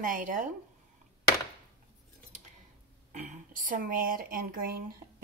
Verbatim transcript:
tomato, some red and green